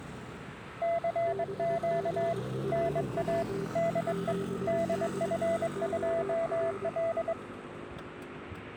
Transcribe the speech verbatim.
(no speech)